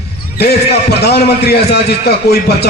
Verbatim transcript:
देश का प्रधानमंत्री ऐसा जिसका कोई बच्चा